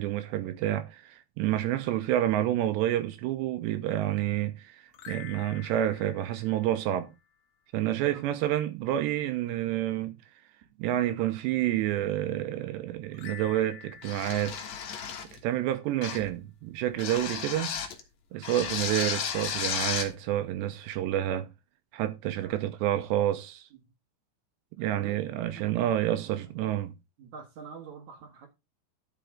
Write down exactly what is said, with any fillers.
ومضحك بتاع لما عشان يحصل فيه على معلومة وتغير أسلوبه بيبقى يعني يعني ما- مش عارف، هيبقى حاسس الموضوع صعب. فأنا شايف مثلا رأيي إن يعني يكون في آه، ندوات اجتماعات تتعمل بقى في كل مكان بشكل دوري كده، سواء في مدارس، سواء في جامعات، سواء الناس في شغلها، حتى شركات القطاع الخاص. يعني عشان اه يأثر اه.